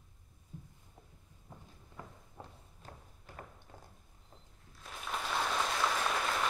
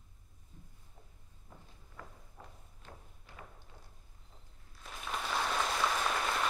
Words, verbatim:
(no speech)